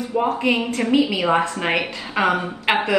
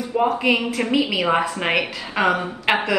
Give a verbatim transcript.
walking to meet me last night um, at the